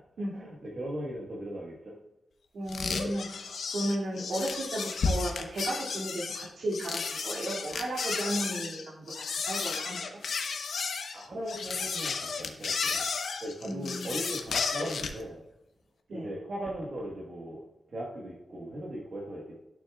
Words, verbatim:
응. 근데 결혼하기는 더 늘어나겠죠? 음, 그러면은 어렸을 때부터 약간 대가족 분위기에서 같이 자라신 거예요? 뭐 할아버지 할머니랑도 같이 살거나 하면서? 할아버지 할머니랑 같이 살거나 가족 어릴 때 다 살았는데 이제 커가면서 이제 뭐 대학교도 있고 회사도 있고 해서 이제